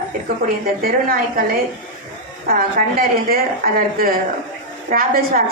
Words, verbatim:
இருக்கக்கூடிய இந்த தெருநாய்க்களை கண்டறிந்து அதற்கு ராபிஸ்